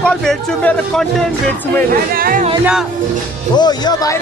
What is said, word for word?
call भेट्छु मेरो content भेट्छु मैले हैन हो यो भाइ